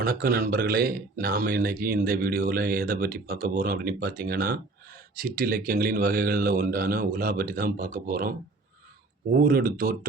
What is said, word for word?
வணக்கம் நண்பர்களே, நாம் இன்றைக்கி இந்த வீடியோவில் எதை பற்றி பார்க்க போகிறோம் அப்படின்னு பார்த்தீங்கன்னா, சிற்றிலக்கியங்களின் வகைகளில் ஒன்றான உலா பற்றி தான் பார்க்க போகிறோம். ஊரடு தோற்றம்